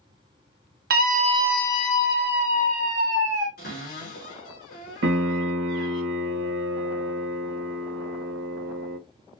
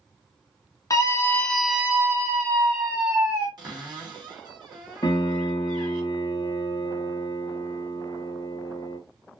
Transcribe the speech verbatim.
(no speech)